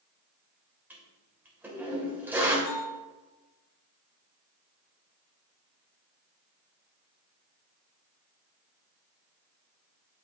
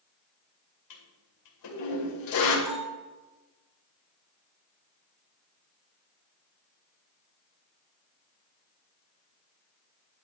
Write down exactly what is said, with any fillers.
(no speech)